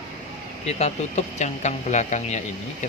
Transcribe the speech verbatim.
Kita tutup cangkang belakangnya ini.